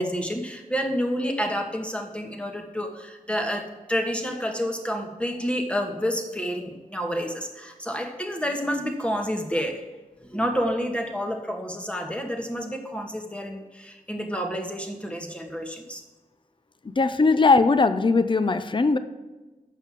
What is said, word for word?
We are newly adapting something in order to the uh, traditional culture was completely uh, was fading nowadays. So I think there is must be cons is there. Not only that all the pros are there, there is must be cons is there in in the globalization today's generations. Definitely, I would agree with you, my friend.